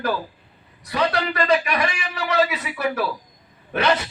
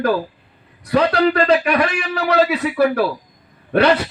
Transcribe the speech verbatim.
ಸ್ವಾತಂತ್ರ್ಯದ ಕಹಳೆಯನ್ನು ಮೊಳಗಿಸಿಕೊಂಡು ರಾಷ್ಟ್ರ